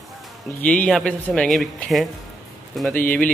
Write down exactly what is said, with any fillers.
यही यहाँ पे सबसे महंगे बिकते हैं, तो मैं तो ये भी